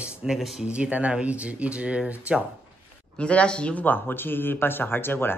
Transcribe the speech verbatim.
那个洗衣机在那儿一直一直叫。你在家洗衣服吧，我去把小孩接过来。